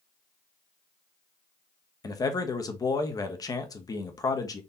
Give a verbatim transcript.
And if ever there was a boy who had a chance of being a prodigy